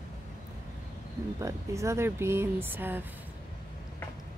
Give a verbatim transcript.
But these other beans have